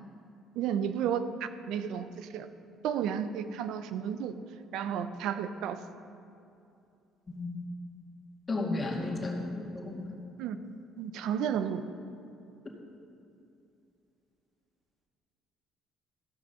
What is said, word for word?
那你不如打那种就是动物园可以看到什么鹿，然后他会告诉动物园里真的有动物。你，嗯，嗯常见的鹿。